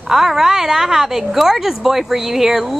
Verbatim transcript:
All right, I have a gorgeous boy for you here.